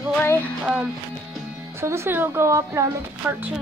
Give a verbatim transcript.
Boy, um, so this video will go up and I'll make a part two